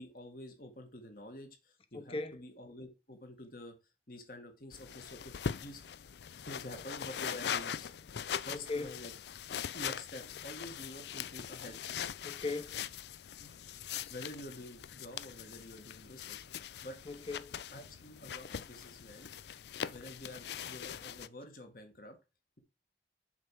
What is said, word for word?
be always open to the knowledge. You have to Okay. be always open to the these kind of things. Okay, so if these things happen, what will I do? First, uh, Okay. like next steps, always you know thinking ahead, Okay. whether you are doing job or whether you are doing business. But Okay. I've seen a lot of businessmen, whether they are they are on the verge of bankrupt,